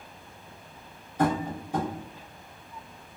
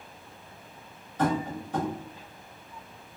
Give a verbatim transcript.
(no speech)